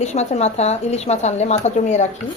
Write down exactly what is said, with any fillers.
ইলিশ মাছের মাথা ইলিশ মাছ আনলে মাথা জমিয়ে রাখি।